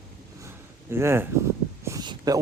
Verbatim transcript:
예.